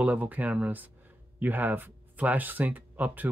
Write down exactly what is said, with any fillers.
level cameras. You have flash sync up to